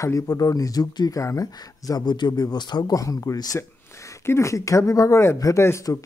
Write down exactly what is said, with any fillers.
খালী পদৰ নিযুক্তিৰ কাৰণে যাৱতীয় ব্যৱস্থা গ্ৰহণ কৰিছে কিন্তু শিক্ষা বিভাগৰ এডভাৰটাইজটো